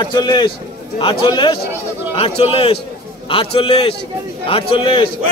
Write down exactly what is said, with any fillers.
আটচল্লিশ আটচল্লিশ আটচল্লিশ আটচল্লিশ আটচল্লিশ